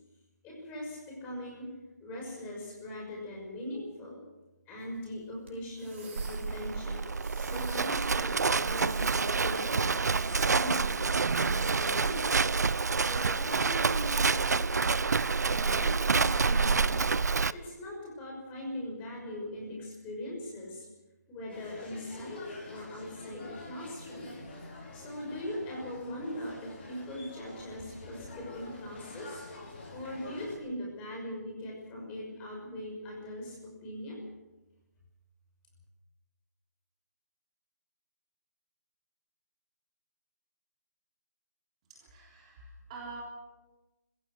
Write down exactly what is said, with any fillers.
It risks becoming restless rather than meaningful, and the occasional adventure reminds me of how valuable small adventures can be. Have you ever tried exploring outdoors? It's not about finding value in experiences, whether inside or outside the classroom. So, do you ever wonder if people judge us for skipping classes? Or do you think the value we get from it outweigh others' opinion?